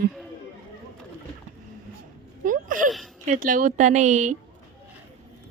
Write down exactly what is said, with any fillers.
ఎట్లా కూతానే